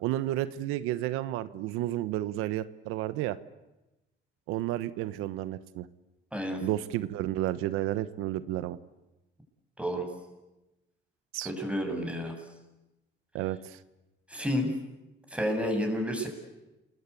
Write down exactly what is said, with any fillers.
Bunun üretildiği gezegen vardı. Uzun uzun böyle uzaylı yatlar vardı ya. Onlar yüklemiş onların hepsini. Aynen. Dost gibi göründüler. Jedi'lar hepsini öldürdüler ama. Doğru. Kötü bir ölümdü ya. Evet. Fin F N yirmi bir